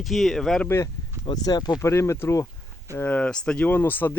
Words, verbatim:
Ті верби оце по периметру е, стадіону Сади.